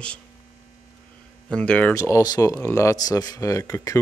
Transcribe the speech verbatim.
And there's also lots of uh, cocoon